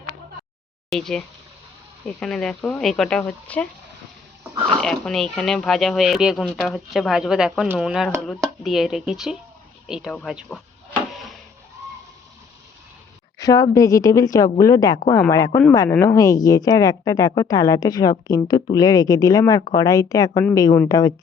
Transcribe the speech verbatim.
এই যে এখানে দেখো এই কটা হচ্ছে, এখন এইখানে ভাজা হয়ে বেগুনটা হচ্ছে ভাজবো। দেখো নুন আর হলুদ দিয়ে রেখেছি, এইটাও ভাজবো। সব ভেজিটেবল চপগুলো দেখো আমার এখন বানানো হয়ে গিয়েছে, আর একটা দেখো থালাতে সব কিন্তু তুলে রেখে দিলাম, আর কড়াইতে এখন বেগুনটা হচ্ছে